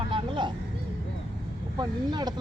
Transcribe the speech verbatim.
பண்ணாங்கல்ல, இப்போ நின்ன இடத்துல